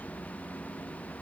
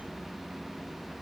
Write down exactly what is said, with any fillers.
(no speech)